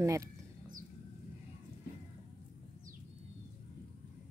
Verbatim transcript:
net.